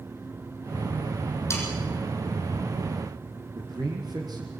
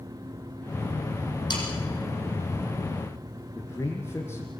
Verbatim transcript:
The green fits